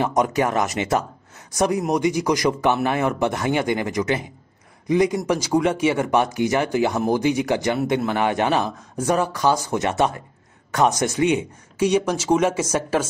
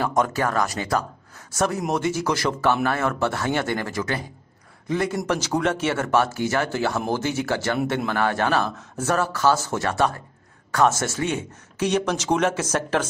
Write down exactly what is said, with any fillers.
और क्या राजनेता सभी मोदी जी को शुभकामनाएं और बधाइयां देने में जुटे हैं। लेकिन पंचकूला की अगर बात की जाए तो यहां मोदी जी का जन्मदिन मनाया जाना जरा खास हो जाता है। खास इसलिए कि ये पंचकूला के सेक्टर